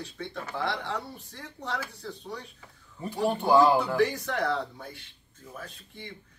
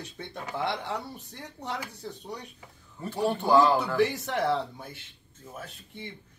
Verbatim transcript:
respeita para, a não ser com raras exceções, muito pontual, muito né? bem ensaiado, mas eu acho que